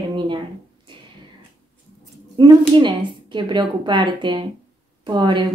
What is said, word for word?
terminar. No tienes que preocuparte por